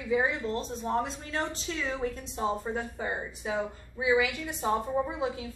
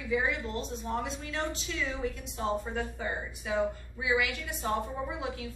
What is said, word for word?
variables. As long as we know two, we can solve for the third. So rearranging to solve for what we're looking